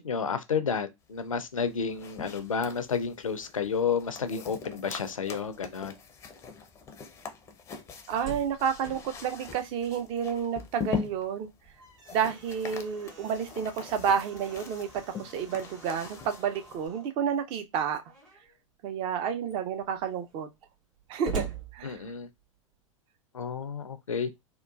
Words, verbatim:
'Yo after that, na mas naging ano ba, mas naging close kayo, mas naging open ba siya sa'yo, gano'n? Ay, nakakalungkot lang din kasi hindi rin nagtagal 'yun, dahil umalis din ako sa bahay na 'yun, lumipat ako sa ibang lugar, pagbalik ko hindi ko na nakita. Kaya ayun lang, yung nakakalungkot. Mm. Oh, okey.